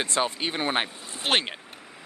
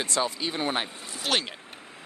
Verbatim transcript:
itself even when I fling it.